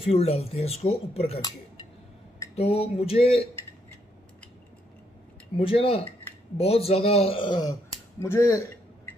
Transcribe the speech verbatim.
Fuel डालते हैं इसको ऊपर करके। तो मुझे मुझे ना बहुत ज़्यादा मुझे